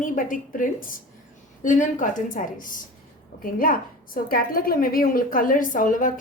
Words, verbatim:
batik prints, linen cotton sarees. ஓகேங்களா? So கேட்டலாக்ல maybe உங்களுக்கு colours அவ்வளோவா